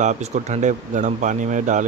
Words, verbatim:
आप इसको ठंडे गर्म पानी में डाल